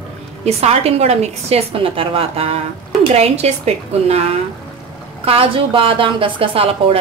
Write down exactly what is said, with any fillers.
ఈ సాల్ట్ని కూడా మిక్స్ చేసుకున్న తర్వాత గ్రైండ్ చేసి పెట్టుకున్న కాజు బాదాం గసగసాల పౌడర్